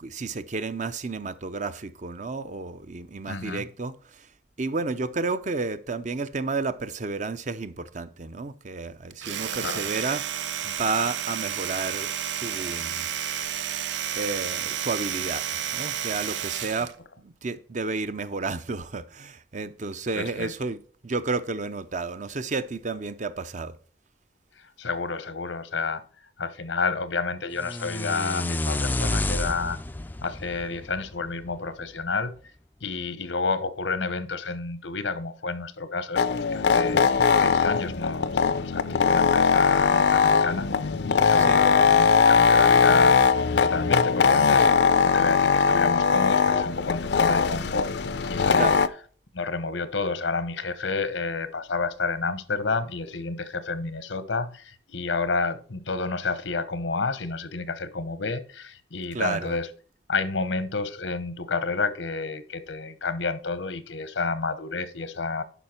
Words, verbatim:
si se quiere, más cinematográfico, ¿no? O, y, y más uh-huh. directo. Y bueno, yo creo que también el tema de la perseverancia es importante, ¿no? Que si uno persevera va a mejorar su, eh, su habilidad, ¿no? Ya lo que sea debe ir mejorando. Entonces, Perfecto. Eso yo creo que lo he notado. No sé si a ti también te ha pasado. Seguro, seguro. O sea, al final, obviamente yo no soy la misma persona que era hace diez años o el mismo profesional. Y, y luego ocurren eventos en tu vida, como fue en nuestro caso, ¿eh? Que hace diez años nos, nos abrimos una empresa americana y cambió la vida totalmente, porque antes debe decir que estuviéramos cómodos, pero es un poco en tu zona de confort. Y eso nos removió todos. Ahora mi jefe eh, pasaba a estar en Ámsterdam y el siguiente jefe en Minnesota, y ahora todo no se hacía como A, sino se tiene que hacer como B. Y claro. Entonces hay momentos en tu carrera que, que te cambian todo y que esa madurez y esa